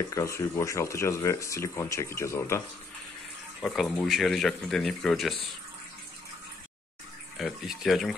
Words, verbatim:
Tekrar suyu boşaltacağız ve silikon çekeceğiz orada. Bakalım bu işe yarayacak mı, deneyip göreceğiz. Evet, ihtiyacım